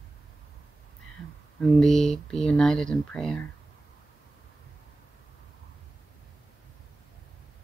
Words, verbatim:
and be, be united in prayer.